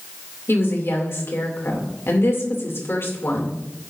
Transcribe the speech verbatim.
He was a young scarecrow, and this was his first one.